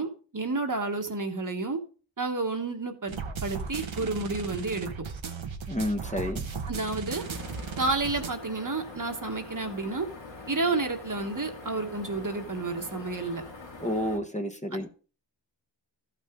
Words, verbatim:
என்னோட ஆலோசனைகளையும் நாங்க ஒண்ணு ப படுத்தி ஒரு முடிவு வந்து எடுத்தோம். ம். சரி. அதாவது காலையில பார்த்தீங்கன்னா, நான் சமைக்கிறேன் அப்டின்னா, இரவு நேரத்தில வந்து அவர் கொஞ்சம் உதவி பண்ணுவாரு சமையல்ல. ஓ! சரி, சரி. அந்